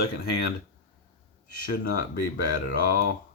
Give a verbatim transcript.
Second hand should not be bad at all.